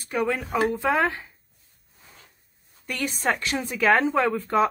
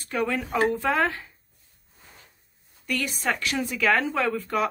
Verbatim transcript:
going over these sections again where we've got